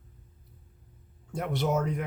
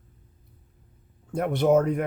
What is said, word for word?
that was already there.